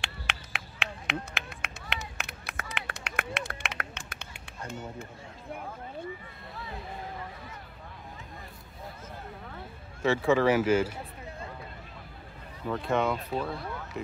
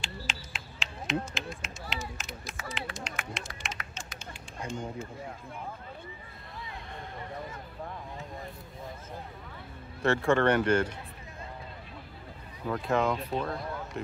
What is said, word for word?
Hmm? I have no idea what happened. Third quarter ended. NorCal four.